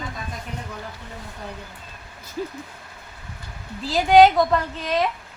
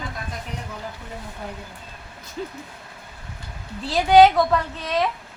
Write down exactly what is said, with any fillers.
কাঁচা খেলে গলা ফুলে মোটা হয়ে যাবে। দিয়ে দে গোপালকে।